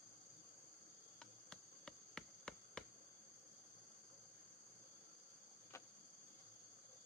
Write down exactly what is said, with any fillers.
(no speech)